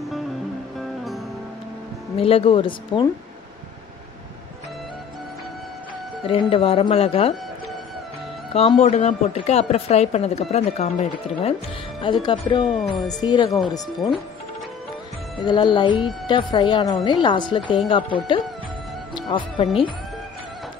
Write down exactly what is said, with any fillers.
மிளகு ஒரு ஸ்பூன், ரெண்டு வரமிளகாய் காம்போடு தான் போட்டிருக்கேன். அப்புறம் ஃப்ரை பண்ணதுக்கப்புறம் அந்த காம்பை எடுத்துருவேன். அதுக்கப்புறம் சீரகம் ஒரு ஸ்பூன். இதெல்லாம் லைட்டாக ஃப்ரை ஆனோடனே லாஸ்ட்டில் தேங்காய் போட்டு ஆஃப் பண்ணி